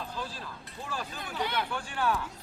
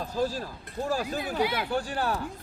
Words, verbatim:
서진아, 돌아 쓰면 되잖아, 서진아.